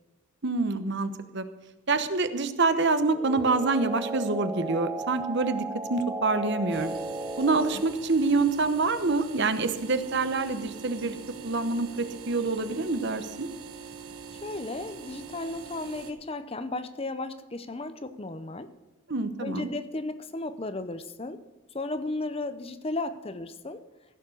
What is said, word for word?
Hımm, mantıklı. Ya, şimdi dijitalde yazmak bana bazen yavaş ve zor geliyor. Sanki böyle dikkatimi toparlayamıyorum. Buna alışmak için bir yöntem var mı? Yani eski defterlerle dijitali birlikte kullanmanın pratik bir yolu olabilir mi dersin? Şöyle, dijital not almaya geçerken başta yavaşlık yaşaman çok normal. Hımm, Önce tamam. defterine kısa notlar alırsın, sonra bunları dijitale aktarırsın.